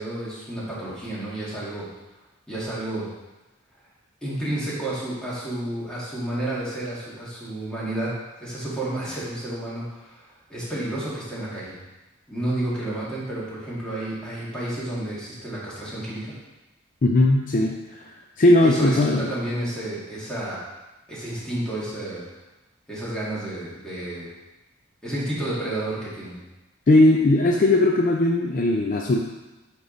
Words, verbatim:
es una patología, ¿no? Ya es algo, ya es algo intrínseco a su, a su, a su manera de ser, a su, a su humanidad. Esa es su forma de ser un ser humano. Es peligroso que esté en la calle. No digo que lo maten, pero por ejemplo hay, hay países donde existe la castración química. Uh-huh, sí. Sí, no, eso resulta también ese, esa, ese instinto, ese, esas ganas de, de... ese instinto depredador que tiene. Sí, es que yo creo que más bien el, la,